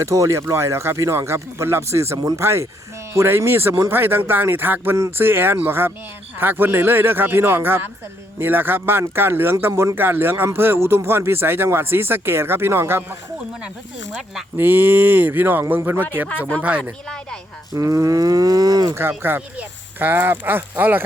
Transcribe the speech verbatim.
โทรเรียบร้อยแล้วครับพี่น้องครับเพิ่นรับซื้อสมุนไพรผู้ใดมีสมุนไพรต่างๆนี่ทักเพิ่นซื้อแอนบ่ครับทักเพิ่นได้เลยเด้อครับพี่น้องครับนี่แหละครับบ้านก้านเหลืองตำบลก้านเหลืองอำเภออุทุมพรพิสัยจังหวัดศรีสะเกษครับพี่น้องครับมาคูนมื้อนั้นเพิ่นซื้อหมดละนี่พี่น้องเบิ่งเพิ่นมาเก็บสมุนไพรนี่อืมครับครับครับเอาเอาล่ะ